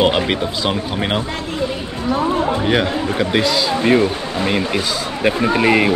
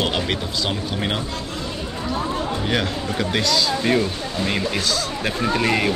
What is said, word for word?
A bit of sun coming out. Yeah, look at this view. I mean, it's definitely